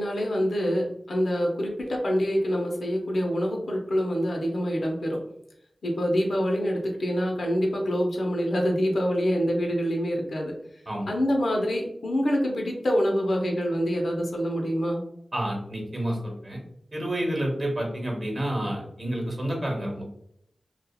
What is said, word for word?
நாளே வந்து அந்த குறிப்பிட்ட பண்டிகைக்கு நம்ம செய்யக்கூடிய உணவுப் பொருட்களும் வந்து அதிகமா இடம்பெறும். இப்போ தீபாவளின்னு எடுத்துக்கிட்டீங்கன்னா, கண்டிப்பா குலோப் ஜாமுன் இல்லாத தீபாவளியே எந்த வீடுகள்லயுமே இருக்காது. ஆமா. அந்த மாதிரி உங்களுக்கு பிடித்த உணவு வகைகள் வந்து ஏதாவது சொல்ல முடியுமா? ஆ நிச்சயமா சொல்றேன். சிறு வயதிலிருந்தே பார்த்தீங்க அப்படின்னா, எங்களுக்கு சொந்தக்காரங்க ரொம்ப பிடிக்கும்.